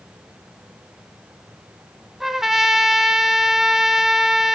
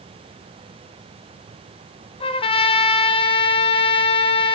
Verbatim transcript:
(no speech)